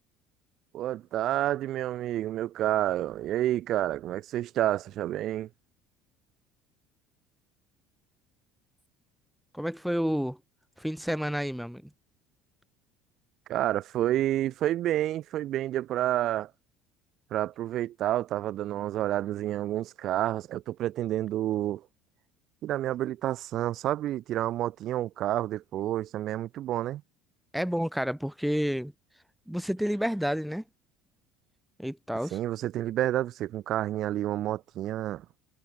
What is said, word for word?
Boa tarde, meu amigo, meu caro. E aí, cara, como é que você está? Você está bem? Como é que foi o fim de semana aí, meu amigo? Cara, foi, foi bem, foi bem, deu pra, pra aproveitar. Eu tava dando umas olhadas em alguns carros que eu tô pretendendo tirar minha habilitação, sabe? Tirar uma motinha ou um carro depois, também é muito bom, né? É bom, cara, porque você tem liberdade, né? E tal. Sim, você tem liberdade, você com um carrinho ali, uma motinha.